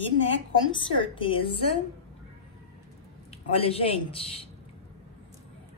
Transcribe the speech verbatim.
E, né, com certeza... Olha, gente...